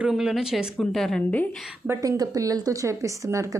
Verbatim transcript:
రూమ్లోనే చేసుకుంటారండి. బట్ ఇంకా పిల్లలతో చేపిస్తున్నారు కదా